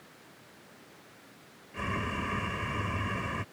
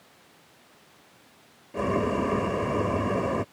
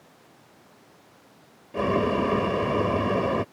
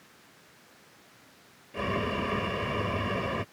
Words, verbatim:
(no speech)